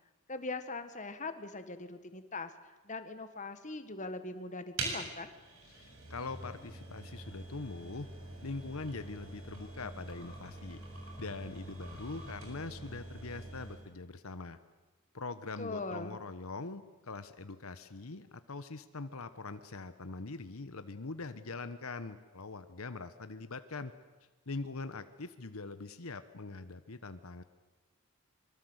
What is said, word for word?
Kebiasaan sehat bisa jadi rutinitas, dan inovasi juga lebih mudah diterima, kan? Kalau partisipasi sudah tumbuh, lingkungan jadi lebih terbuka pada inovasi dan ide baru karena sudah terbiasa bekerja bersama. Program gotong Betul. royong, kelas edukasi, atau sistem pelaporan kesehatan mandiri lebih mudah dijalankan kalau warga merasa dilibatkan. Lingkungan aktif juga lebih siap menghadapi tantangan.